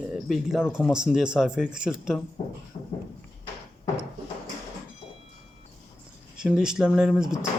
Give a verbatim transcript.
Bilgiler okunmasın diye sayfayı küçülttüm. Şimdi işlemlerimiz bitti.